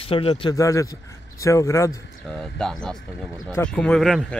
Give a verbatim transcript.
Nastavljate dalje ceo grad? Da, nastavljamo. Tako mu je vreme.